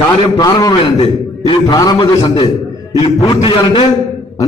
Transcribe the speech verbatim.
కార్యం ప్రారంభమైనంతే. ఇది ప్రారంభ దశ అంతే. ఇది పూర్తి చేయాలంటే